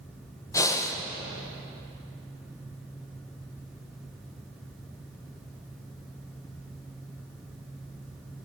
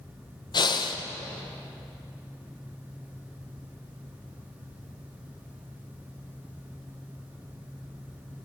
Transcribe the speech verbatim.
(no speech)